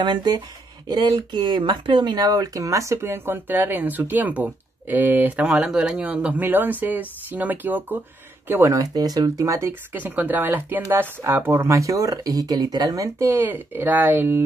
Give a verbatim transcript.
Realmente era el que más predominaba o el que más se podía encontrar en su tiempo. Eh, estamos hablando del año dos mil once, si no me equivoco. Que bueno, este es el Ultimatrix que se encontraba en las tiendas a por mayor y que literalmente era el